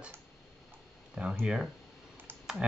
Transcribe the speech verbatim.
down here,